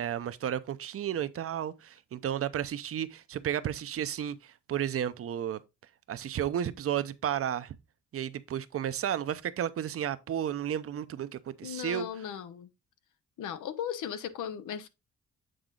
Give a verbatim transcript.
É uma história contínua e tal. Então dá pra assistir. Se eu pegar pra assistir assim, por exemplo, assistir alguns episódios e parar. E aí depois começar, não vai ficar aquela coisa assim, ah, pô, eu não lembro muito bem o que aconteceu. Não, não. Não. O bom, se você começa